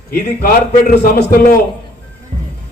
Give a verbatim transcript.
ఇది కార్పొరేటర్ సంస్థలో